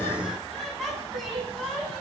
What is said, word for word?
(no speech)